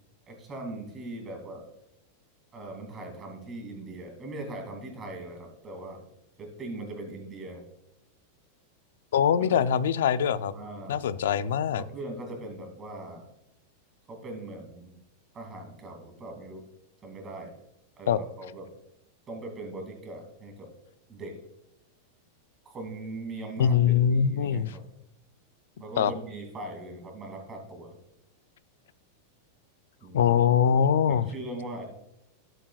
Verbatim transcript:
แอคชั่นที่แบบว่าเออมันถ่ายทำที่อินเดียไม่ได้ถ่ายทำที่ไทยนะครับแต่ว่าเซตติ้งมันจะเป็นอินเดียโอ้มีถ่ายทำที่ไทยด้วยเหรอครับอ่น่าสนาใจมากแล้วเรื่องก็จะเป็นแบบว่าเขาเป็นเหมือนทหารเก่าหรือเปล่าไม่รู้จำไม่ได้เออแล้วเขาครับแบบต้องไปเป็นบอดี้การ์ดให้กับเด็กคนมีอำอืนาจเป็นหนี้อะไรเงี้ยครับมแล้วก็จะมีครับฝ่ายอื่นครับมาลักพาตัวอืโอ้มหนังชื่อเรื่องว่า